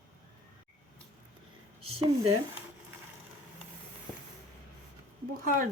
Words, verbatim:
Şimdi bu harcı